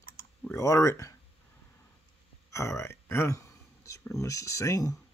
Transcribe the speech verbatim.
Reorder it. All right, yeah, it's pretty much the same.